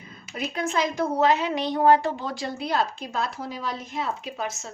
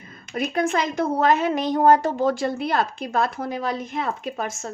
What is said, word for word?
reconcile तो हुआ है, नहीं हुआ तो बहुत जल्दी आपकी बात होने वाली है आपके पर्सन